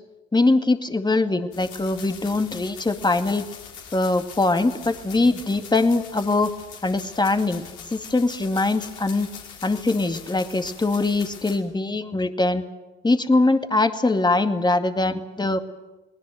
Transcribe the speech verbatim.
Meaning keeps evolving, like uh, we don't reach a final uh, point, but we deepen our understanding. Existence remains un- unfinished, like a story still being written. Each moment adds a line rather than the